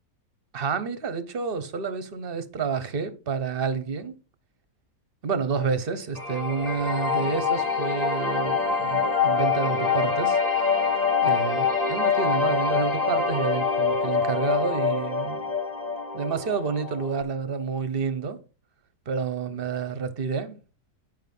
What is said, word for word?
Ah, mira, de hecho, solo vez una vez trabajé para alguien. Bueno, dos veces. Este, una de esas fue en, en venta de autopartes. Eh, en una tienda, ¿no? De ventas de autopartes, yo era como que el encargado y demasiado bonito lugar, la verdad, muy lindo. Pero me retiré